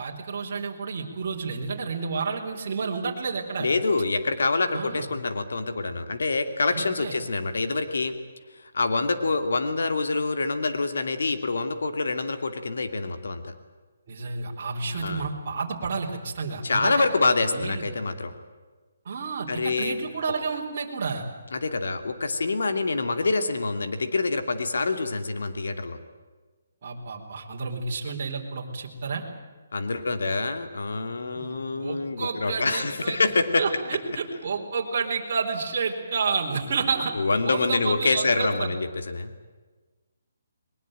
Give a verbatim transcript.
పాతిక రోజులనేవి కూడా ఎక్కువ రోజులే. ఎందుకంటే రెండు వారాలకు మించి సినిమాలు ఉండట్లేదు ఎక్కడ. లేదు. ఎక్కడ కావాలో అక్కడ ఆ! కొట్టేసుకుంటున్నారు మొత్తం అంతా కూడాను. అంటే కలెక్షన్స్ హ్మ్. వచ్చేసినాయన్నమాట. ఇదివరకి ఆ వంద కో వంద రోజులు, రెండు వందల రోజులనేది ఇప్పుడు వంద కోట్లు, రెండు వందల కోట్ల కింద అయిపోయింది మొత్తం అంతా. నిజంగా. ఆ విషయం అయితే మనం ఆ! బాధపడాలి ఖచ్చితంగా. చాలా ఎందుకంటే వరకు బాధేస్తుంది ఈ నాకైతే మాత్రం. ఆ! అరే! టికెట్ రేట్లు కూడా అలాగే ఉంటున్నాయి కూడా. అదే కదా! ఒక సినిమాని నేను 'మగధీర' సినిమా ఉందండి. దగ్గర దగ్గర పది సార్లు చూసాను సినిమాని థియేటర్‌లో. అబ్బబ్బా! అందులో మీకు ఇష్టమైన డైలాగ్ కూడా ఒకటి చెప్తారా? అందులోదా ఆహ్, ఇంకొకటి ఒక్కొక్కడిని ఒక్కొక్కడిని కాదు షేర్ ఖాన్. వంద వంద మందిని మందిని ఒకేసారి ఒకేసారి రమ్మని చెప్పేసనా?